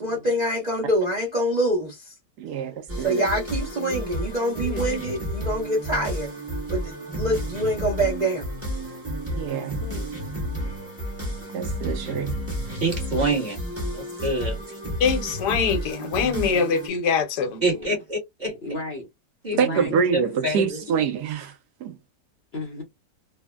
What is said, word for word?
one thing I ain't gonna do. I ain't gonna lose. Yeah, that's good. So y'all keep swinging. You gonna be winded. You gonna get tired. But look, you ain't gonna back down. Yeah. That's good, Sheree. Keep swinging. That's good. Keep swinging. Windmill if you got to. Right. Keep Take swinging. a breather, but keep swinging. Mm-hmm.